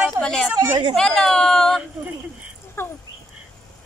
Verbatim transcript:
Hello!